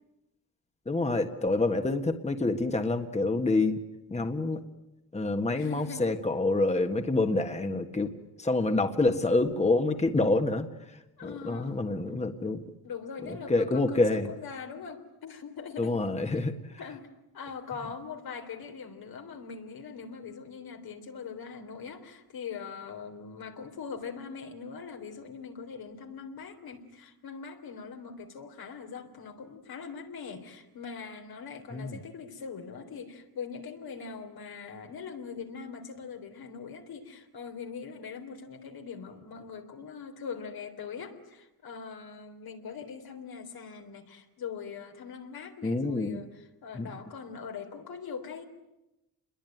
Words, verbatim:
Đúng rồi, trời ơi, ba mẹ Tấn thích mấy chủ đề chiến tranh lắm, kiểu đi ngắm ờ, máy móc xe cộ rồi mấy cái bom đạn rồi kiểu xong rồi mình đọc cái lịch sử của mấy cái đồ đó nữa. Đó mà mình cũng là kiểu Đúng rồi, nhất là ok, với cũng ok. quân sự quốc gia, đúng không? Đúng rồi. Ờ, có một vài cái địa điểm nữa mà mình nghĩ là nếu mà ví dụ như nhà Tiến chưa bao giờ ra Hà Nội á, thì ờ, mà cũng phù hợp với ba mẹ nữa, là ví dụ như mình có thể đến thăm Lăng Bác này. Lăng Bác thì nó là một cái chỗ khá là rộng, nó cũng khá là mát mẻ, mà nó lại còn là di tích lịch sử nữa. Thì với những cái người nào mà nhất là người Việt Nam mà chưa bao giờ đến Hà Nội á, thì uh, Huyền nghĩ là đấy là một trong những cái địa điểm mà mọi người cũng ờ, thường là ghé tới á. Ờ, mình có thể đi thăm nhà sàn này, rồi ờ, thăm Lăng Bác này, rồi Ừ. ờ, Ờ, đó còn ở đấy cũng có nhiều cây